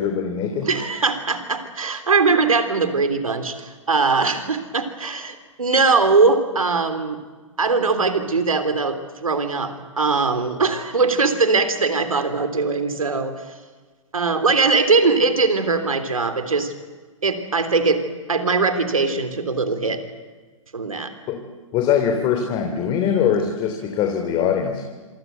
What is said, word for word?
Everybody naked? I remember that from the Brady Bunch. Uh, no, um, I don't know if I could do that without throwing up, um, which was the next thing I thought about doing. So, uh, like I, it didn't, it didn't hurt my job. It just, it. I think it. I, my reputation took a little hit from that. Was that your first time doing it, or is it just because of the audience?